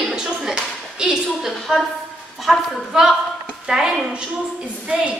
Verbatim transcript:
ما شفنا ايه صوت الحرف في حرف الراء، تعالوا نشوف ازاي